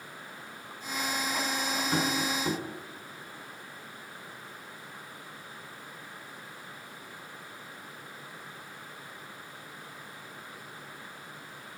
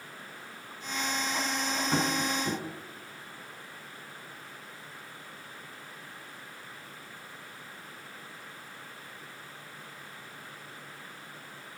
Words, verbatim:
(no speech)